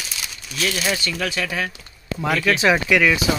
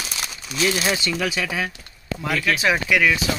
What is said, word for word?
ये जो है सिंगल सेट है, मार्केट से हटके रेट से